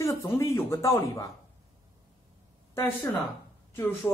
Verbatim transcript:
这个总得有个道理吧？但是呢，就是说。